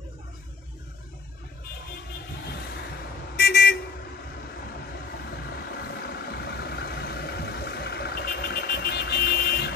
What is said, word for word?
(no speech)